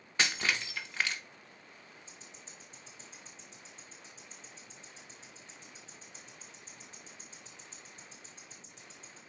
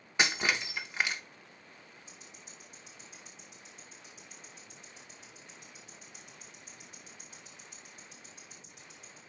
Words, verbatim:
(no speech)